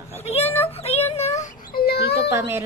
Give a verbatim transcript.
Ayun na, ayun na. Hello. Dito pa meron.